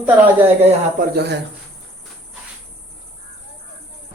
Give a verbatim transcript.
उत्तर आ जाएगा यहाँ पर जो है